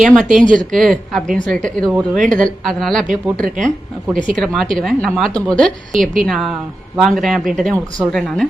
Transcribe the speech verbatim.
ஏமா தேஞ்சிருக்கு அப்படின்னு சொல்லிட்டு இது ஒரு வேண்டுதல், அதனால் அப்படியே போட்டிருக்கேன். கூடிய சீக்கிரம் மாற்றிடுவேன். நான் மாற்றும் போது எப்படி நான் வாங்குறேன் அப்படின்றதே உங்களுக்கு சொல்கிறேன் நான்.